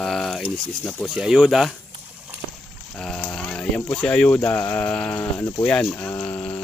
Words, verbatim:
Uh, inisis na po si Ayuda. Uh, yan po si Ayuda. Uh, ano po yan? Uh,